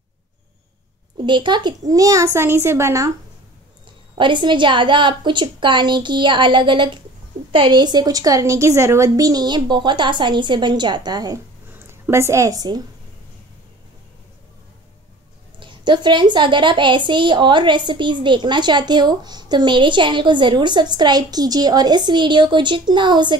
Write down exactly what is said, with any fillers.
देखा कितने आसानी से बना। और इसमें ज़्यादा आपको चिपकाने की या अलग अलग तरह से कुछ करने की ज़रूरत भी नहीं है, बहुत आसानी से बन जाता है, बस ऐसे। तो फ्रेंड्स, अगर आप ऐसे ही और रेसिपीज़ देखना चाहते हो तो मेरे चैनल को ज़रूर सब्सक्राइब कीजिए और इस वीडियो को जितना हो सके